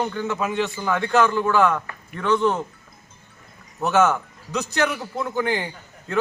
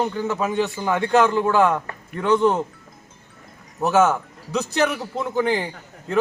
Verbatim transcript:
క్రింద పనిచేస్తున్న అధికారులు కూడా ఈరోజు ఒక దుశ్చర్యకు పూనుకొని